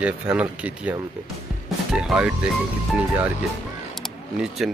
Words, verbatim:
ये फाइनल की थी हमने। ये हाइट देखें कितनी जा रही है नीचे।